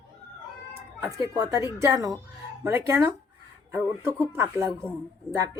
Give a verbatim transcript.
আজকে ক তারিখ জানো? বলে কেন? আর ওর তো খুব পাতলা ঘুম, ডাকলে